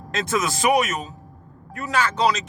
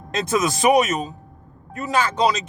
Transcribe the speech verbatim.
into the soil, you're not going to